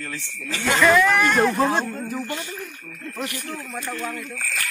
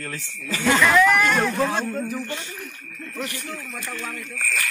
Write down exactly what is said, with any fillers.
Jauh banget, jauh banget. Terus itu mata uang itu.